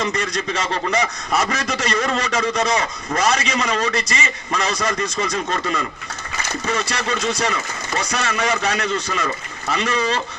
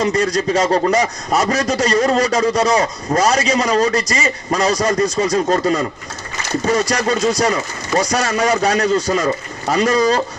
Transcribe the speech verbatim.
పేరు చెప్పి కాకుండా అభివృద్ధితో ఎవరు ఓటు అడుగుతారో వారికి మనం ఓటు ఇచ్చి మన అవసరాలు తీసుకోవాల్సింది కోరుతున్నాను. ఇప్పుడు వచ్చాక కూడా చూశాను, వస్తాను అన్నగారు దాన్నే చూస్తున్నారు. అందరూ